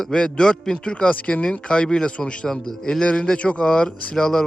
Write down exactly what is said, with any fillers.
ve dört bin Türk askerinin kaybıyla sonuçlandı. Ellerinde çok ağır silahlar